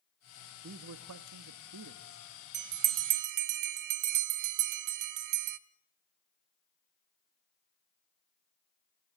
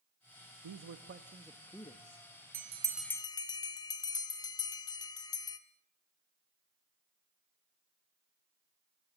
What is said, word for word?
These were questions of prudence.